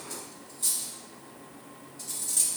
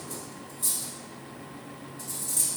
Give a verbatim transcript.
(no speech)